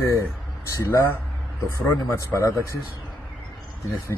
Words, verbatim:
ψηλά το φρόνημα της παράταξης, την εθνική